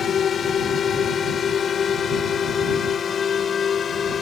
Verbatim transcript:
(no speech)